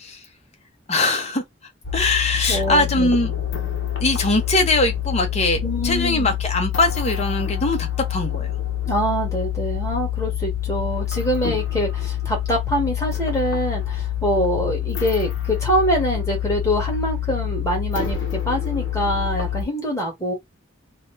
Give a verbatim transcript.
아 어 네. 좀 이 정체되어 있고 막 이렇게 체중이 막 음. 이렇게 안 빠지고 이러는 게 너무 답답한 거예요. 아 네네. 아 그럴 수 있죠. 지금의 이렇게 답답함이 사실은 어 이게 그 처음에는 인제 그래도 한 만큼 많이 많이 이렇게 빠지니까 약간 힘도 나고